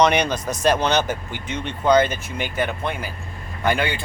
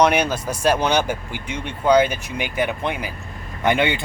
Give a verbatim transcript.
on in. Let's let's set one up if we do require that you make that appointment. I know you're